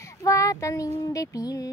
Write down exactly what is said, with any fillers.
Vataninde pil